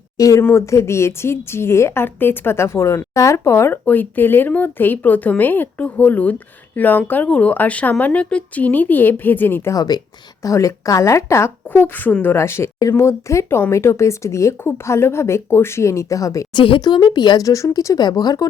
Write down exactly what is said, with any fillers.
এর মধ্যে দিয়েছি জিরে আর তেজপাতা ফোড়ন। তারপর ওই তেলের মধ্যেই প্রথমে একটু হলুদ, লঙ্কার গুঁড়ো আর সামান্য একটু চিনি দিয়ে ভেজে নিতে হবে, তাহলে কালারটা খুব সুন্দর আসে। এর মধ্যে টমেটো পেস্ট দিয়ে খুব ভালোভাবে কষিয়ে নিতে হবে। যেহেতু আমি পেঁয়াজ রসুন কিছু ব্যবহার করছি